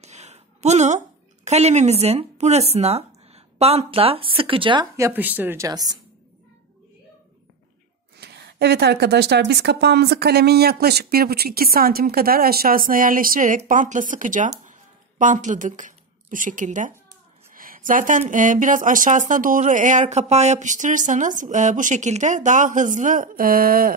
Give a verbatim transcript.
Bunu kalemimizin burasına bantla sıkıca yapıştıracağız. Evet arkadaşlar, biz kapağımızı kalemin yaklaşık bir buçuk iki santim kadar aşağısına yerleştirerek bantla sıkıca bantladık bu şekilde. Zaten e, biraz aşağısına doğru eğer kapağı yapıştırırsanız e, bu şekilde daha hızlı e,